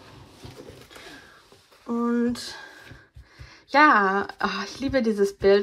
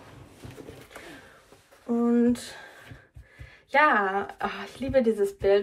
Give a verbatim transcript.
Und ja, oh, ich liebe dieses Bild.